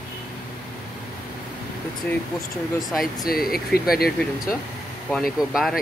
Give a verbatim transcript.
यो चाहिँ पोस्टरको साइज चाहिँ एक फिट बाई डेढ फिट हुन्छ भनेको बाह्र